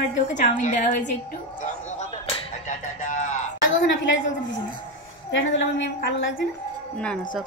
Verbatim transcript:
ওকে chowmein দেওয়া হয়েছে একটু না ফিলারে চলছে পিছনে রান্না দিলে আমার মেয়ে কালো লাগছে না না না সব